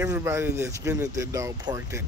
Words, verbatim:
Everybody that's been at that dog park that